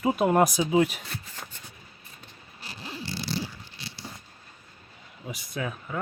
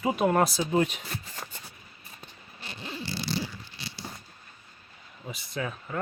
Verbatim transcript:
Тут у нас ідуть ось це